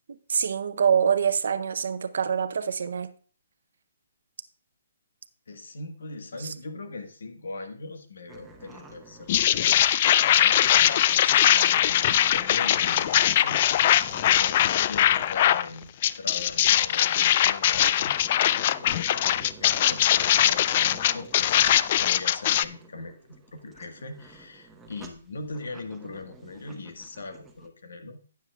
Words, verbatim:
cinco o diez años en tu carrera profesional? De cinco a diez años, yo creo que en cinco años me veo teniendo el segundo hijo y eh, trabajando full time, trabajando podría ser prácticamente mi propio jefe y no tendría ningún problema con ello y es algo con lo que anhelo.